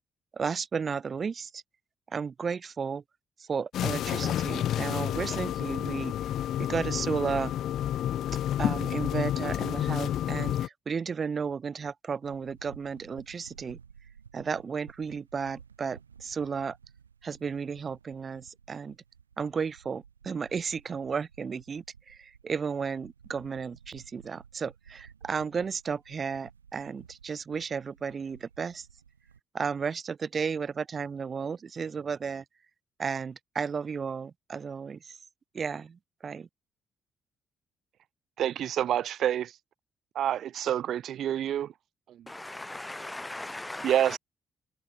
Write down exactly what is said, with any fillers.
Last but not the least, I'm grateful for electricity. Now, recently we we got a solar um, inverter in the house, and we didn't even know we we're going to have problem with the government electricity. Uh, that went really bad, but solar has been really helping us, and I'm grateful that my A C can work in the heat, even when government electricity is out. So I'm going to stop here and just wish everybody the best um, rest of the day, whatever time in the world it is over there. And I love you all as always. Yeah, bye. Thank you so much, Faith. Uh, it's so great to hear you. Um, yes.